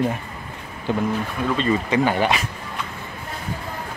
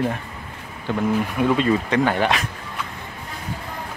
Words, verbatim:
นะแต่มันไม่รู้ไปอยู่เต็นท์ไหนละ